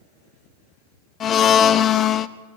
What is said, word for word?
(no speech)